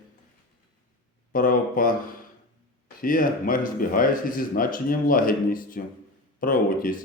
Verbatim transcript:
правопафія майже збігається зі значенням лагідністю, правотість.